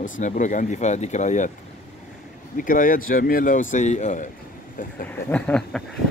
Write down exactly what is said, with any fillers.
وسنابروك عندي فيها ذكريات ذكريات جميله وسيئه.